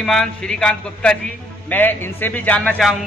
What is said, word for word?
श्रीमान श्रीकांत गुप्ता जी, मैं इनसे भी जानना चाहूँगा